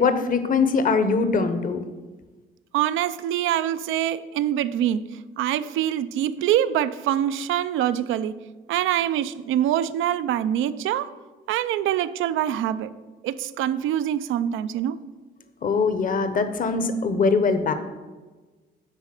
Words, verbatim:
What frequency are you turned to? Honestly, I will say in between. I feel deeply but function logically, and I am is- emotional by nature and intellectual by habit. It's confusing sometimes, you know. Oh, yeah, that sounds very well back.